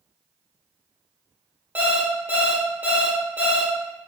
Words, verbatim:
(no speech)